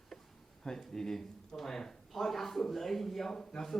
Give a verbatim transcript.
เฮ้ยดีๆทำไมอ่ะพอยัดสุดเลยทีเดียวยัดสุด